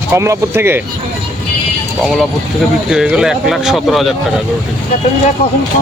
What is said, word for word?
কমলাপুর থেকে কমলাপুর থেকে বিক্রি হয়ে গেল এক লাখ সতেরো হাজার টাকা গরুটি।